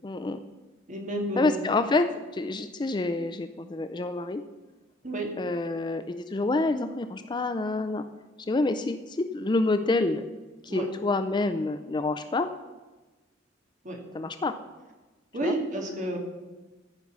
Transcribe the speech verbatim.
Mmh mh. Ouais, parce qu'en fait, j'ai j'ai tu sais, j'ai j'ai comment ça s'appelle? J'ai mon mari, Oui. heu, il dit toujours: «Ouais, les enfants, ils rangent pas, nin nin nin». Je dis: «Ouais, mais si si le modèle qui est Ouais. toi-même ne range pas» Ouais. «ça marche pas». Tu vois? Oui, parce que